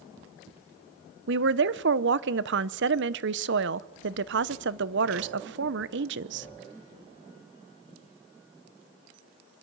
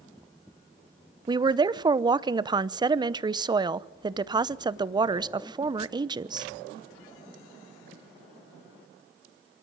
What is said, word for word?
We were therefore walking upon sedimentary soil, the deposits of the waters of former ages.